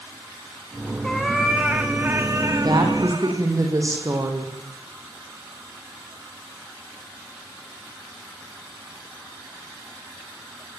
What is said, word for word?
That is the end of the story.